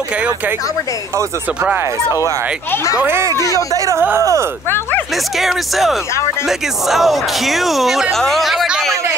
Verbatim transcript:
Okay, okay. It's our date. Oh, it's a surprise. Oh, all right. Go ahead, give your date a hug. Bro, where's Let's scare himself. Look, it's so cute. Oh.